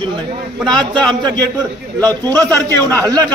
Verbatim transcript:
नाही, पण आज आमच्या गेटवर चोरासारखे येऊन हल्ला